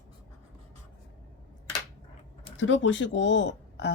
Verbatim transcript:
들어보시고